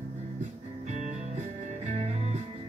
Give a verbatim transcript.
(no speech)